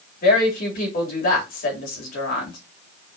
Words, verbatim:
"Very few people do that," said Missus Durand.